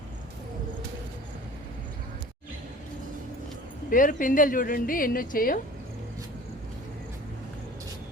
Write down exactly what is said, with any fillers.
పేరు పిందెలు చూడండి ఎన్ని వచ్చాయో.